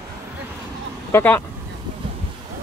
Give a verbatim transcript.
Kakak.